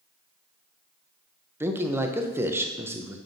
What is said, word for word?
Drinking like a fish. Let's see what